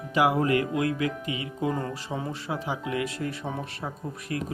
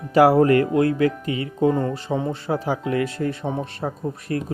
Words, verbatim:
তাহলে ওই ব্যক্তির কোনো সমস্যা থাকলে সেই সমস্যা খুব শীঘ্র